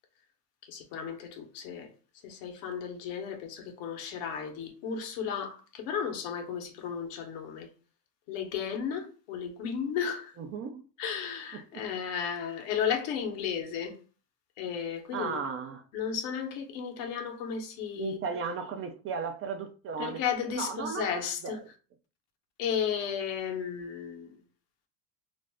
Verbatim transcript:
che sicuramente tu, se, se sei fan del genere, penso che conoscerai, di Ursula, che però non so mai come si pronuncia il nome, Le Guin o Le Guin, uh-huh. eh, e l'ho letto in inglese, eh, quindi ah. non so neanche in italiano come si... In italiano come sia la traduzione. Perché è The Dispossessed. No, no, no. E...